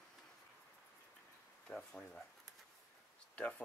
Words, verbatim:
Definitely the, it's definitely